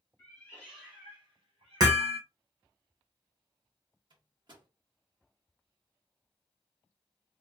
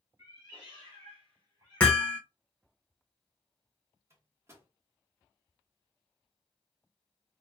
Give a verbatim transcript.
(no speech)